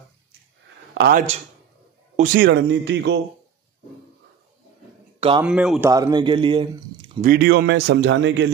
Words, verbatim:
आज उसी रणनीति को काम में उतारने के लिए, वीडियो में समझाने के लिए